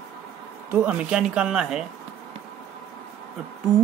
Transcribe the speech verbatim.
तो हमें क्या निकालना है, टू